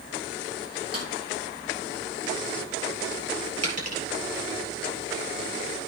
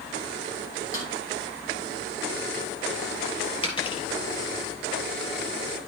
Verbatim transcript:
(no speech)